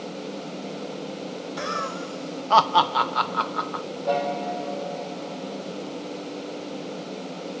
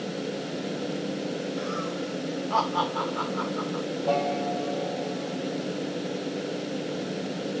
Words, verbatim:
(no speech)